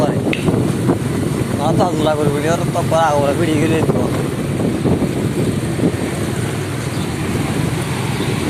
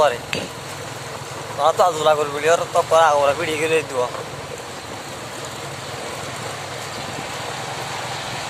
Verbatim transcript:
ताजूला करून पप्पा आवडा पिढी गेली तू